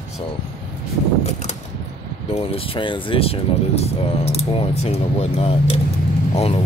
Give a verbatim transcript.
So doing this transition or this uh, quarantine or whatnot on the